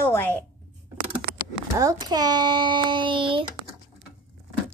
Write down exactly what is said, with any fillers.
Oh, wait. Okay.